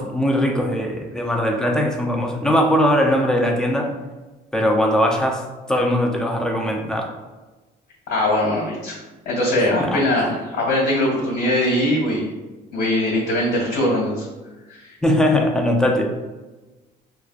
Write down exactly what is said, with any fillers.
muy ricos de, de Mar del Plata que son famosos. No me acuerdo ahora el nombre de la tienda, pero cuando vayas todo el mundo te lo va a recomendar. Ah, bueno, bueno, listo. Entonces, apenas, apenas tengo la oportunidad de ir, voy, voy directamente a los churros. Entonces. Anotate.